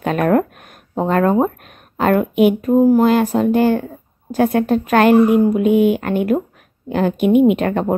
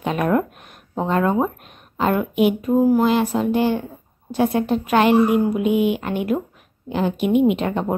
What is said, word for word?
কালাৰৰ বগা ৰঙৰ আৰু এইটো মই আসলে জাস্ট এটা ট্ৰায়াল দিম বুলি আনিলো কিনি মিটাৰ কাপোৰ